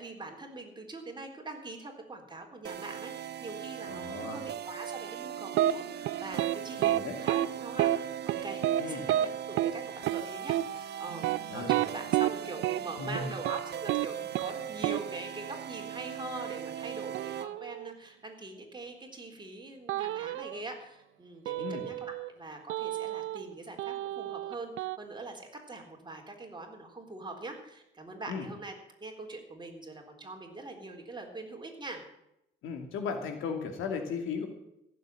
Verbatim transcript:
Vì bản thân mình từ trước đến nay cứ đăng ký theo cái quảng cáo của nhà mạng ấy, nhiều khi là nó không thể quá so với cái nhu cầu một chút và cái chi phí cũng khá là cao hơn. Ok, xin thử cái cách của bạn gợi ý nhé. Ờ, nói chuyện với bạn xong kiểu mở mang đầu óc là kiểu có nhiều cái cái góc nhìn hay ho để mà thay đổi cái thói quen đăng ký những cái cái chi phí hàng tháng này ghê á. Ừ, để mình cân nhắc lại và có thể sẽ là tìm cái giải pháp nó phù hợp hơn hơn nữa là sẽ cắt giảm một vài các cái gói mà nó không phù hợp nhé. Cảm ơn bạn vì hôm nay nghe câu chuyện của mình rồi là còn cho mình rất là nhiều những cái lời khuyên hữu ích nha. Ừ, chúc bạn thành công kiểm soát được chi phí